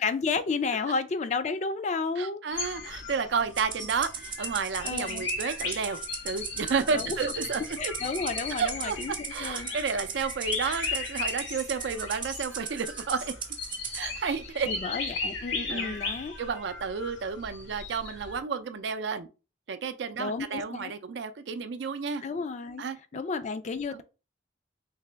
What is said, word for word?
cảm giác như nào thôi chứ mình đâu đoán đúng đâu. À, tức là coi người ta trên đó, ở ngoài là cái vòng Ừm. nguyệt quế tự đèo, tự Đúng, đúng rồi, đúng rồi, đúng rồi, chính xác luôn. Cái này là selfie đó, s hồi đó chưa selfie mà bạn đã selfie được rồi. Hay thiệt. Thì bởi vậy, Ừm, ừm, ừm, đó. kêu bằng là tự tự mình là cho mình là quán quân cái mình đeo lên, rồi cái trên đó người Đúng, ta chính đeo, ở ngoài xác. đây cũng đeo, cái kỷ niệm nó vui nha. Đúng rồi, À. đúng rồi bạn, kiểu như